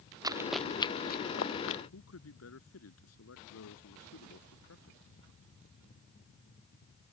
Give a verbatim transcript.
Who could be better fitted to select those most suitable for preference?